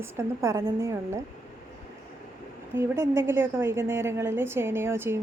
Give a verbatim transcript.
Just ഒന്ന് പറഞ്ഞതേ ഉള്ളൂ. അപ്പോൾ ഇവിടെ എന്തെങ്കിലുമൊക്കെ വൈകുന്നേരങ്ങളിൽ ചേനയോ ചീ